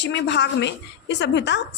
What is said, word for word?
पश्चिमी भाग में ये सभ्यता